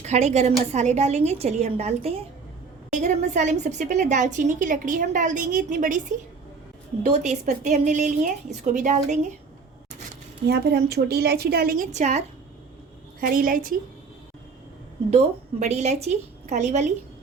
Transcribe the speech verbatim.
खड़े गरम मसाले डालेंगे। चलिए हम डालते हैं। खड़े गरम मसाले में सबसे पहले दालचीनी की लकड़ी हम डाल देंगे, इतनी बड़ी सी। दो तेज़पत्ते हमने ले लिए हैं, इसको भी डाल देंगे। यहाँ पर हम छोटी इलायची डालेंगे, चार हरी इलायची, दो बड़ी इलायची काली वाली,